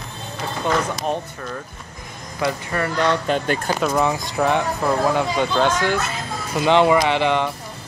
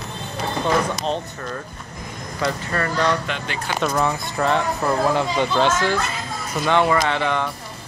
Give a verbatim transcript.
the clothes altered, but it turned out that they cut the wrong strap for one of the dresses. So now we're at a